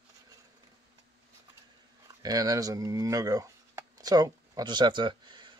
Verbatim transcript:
And that is a no-go. So I'll just have to